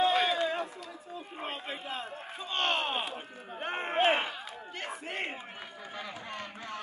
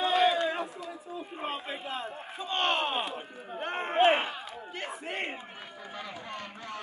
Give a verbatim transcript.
That's what we're talking about, big lad. Come on! Yeah! Get in!